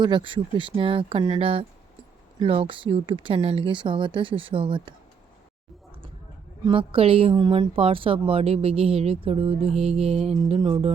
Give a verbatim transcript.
Rakshu Krishna Kannada vlogs YouTube ಚಾನಲ್ಗೆ ಸ್ವಾಗತ ಸುಸ್ವಾಗತ. ಮಕ್ಕಳಿಗೆ ಹ್ಯೂಮನ್ ಪಾರ್ಟ್ಸ್ ಆಫ್ ಬಾಡಿ ಬಗ್ಗೆ ಹೇಳಿಕೊಡುವುದು ಹೇಗೆ ಎಂದು ನೋಡೋಣ.